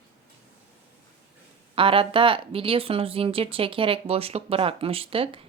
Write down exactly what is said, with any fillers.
Arada biliyorsunuz zincir çekerek boşluk bırakmıştık.